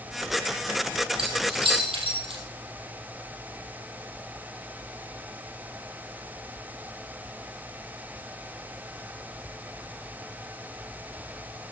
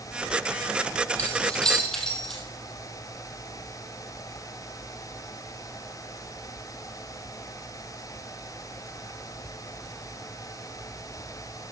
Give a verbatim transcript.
(no speech)